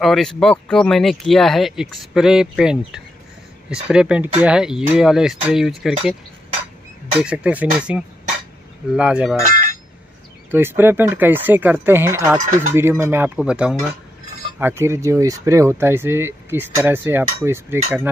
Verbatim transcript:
और इस बॉक्स को मैंने किया है स्प्रे पेंट, स्प्रे पेंट किया है ये वाले स्प्रे यूज करके। देख सकते हैं फिनिशिंग लाजवाब। तो स्प्रे पेंट कैसे करते हैं आज की इस वीडियो में मैं आपको बताऊंगा। आखिर जो स्प्रे होता है इसे किस तरह से आपको स्प्रे करना